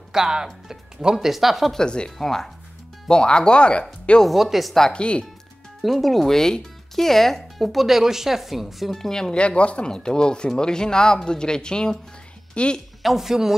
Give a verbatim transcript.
Vamos testar só para vocês verem. Vamos lá. Bom, agora eu vou testar aqui um Blu-ray que é O Poderoso Chefinho, um filme que minha mulher gosta muito. É o filme original, do direitinho, e é um filme muito